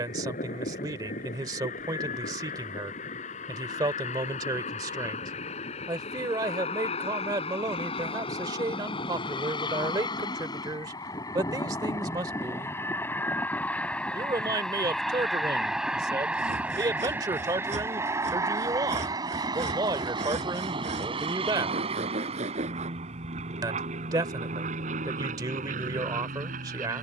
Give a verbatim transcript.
and something misleading in his so pointedly seeking her, and he felt a momentary constraint. I fear I have made Comrade Maloney perhaps a shade unpopular with our late contributors, but these things must be. You remind me of Tartarin, he said. The adventure Tartarin urging you on. The lawyer Tartarin holding you back. And definitely that you do renew your offer, she asked.